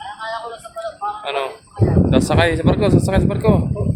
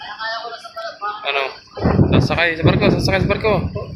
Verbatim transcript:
Ano? Sasakay sa barko, sasakay sa barko.